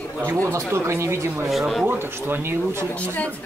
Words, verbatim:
Его настолько невидимые работы, что они лучше не